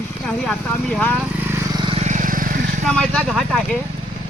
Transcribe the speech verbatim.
आता आम्ही हा कृष्णामाईचा घाट आहे